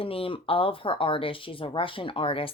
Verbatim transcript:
the name of her artist. She's a Russian artist.